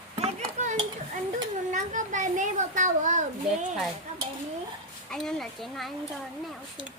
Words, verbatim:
Anh đút một năm có ba mẹ bảo tao ở mẹ có ba mẹ anh nói là chuyện này anh cho nó nào xịt